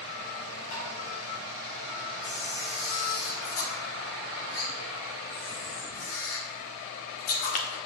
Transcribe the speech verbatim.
(no speech)